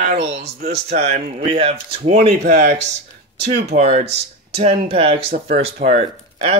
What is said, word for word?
battles this time. We have twenty packs, two parts, ten packs the first part. After